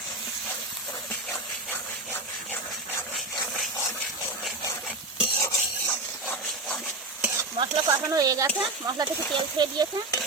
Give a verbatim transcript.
মশলা কষানো হয়ে গেছে, মশলা থেকে তেল ছেড়ে দিয়েছে।